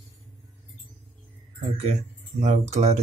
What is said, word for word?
Okay, now clarity.